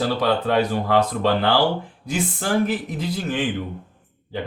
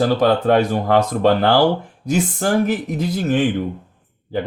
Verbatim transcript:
deixando para trás um rastro banal de sangue e de dinheiro.